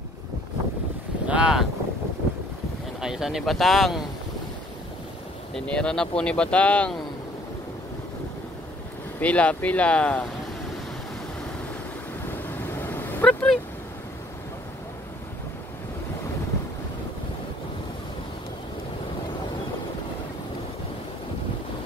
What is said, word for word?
Ah, yan ay isa ni Batang. Tinira na po ni Batang. Pila, pila. Pri, pri.